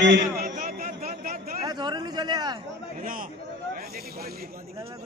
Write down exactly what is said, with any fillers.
চলে আয়।